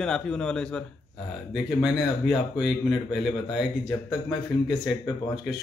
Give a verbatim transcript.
आप ही होने वाला इस बार? देखिए, मैंने अभी आपको एक मिनट पहले बताया कि जब तक मैं फिल्म के सेट पे पहुंच के